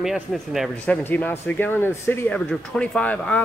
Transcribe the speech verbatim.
Yes, missed an average of seventeen miles to the gallon in the city, average of twenty-five on